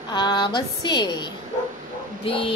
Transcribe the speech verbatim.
Um, let's see. The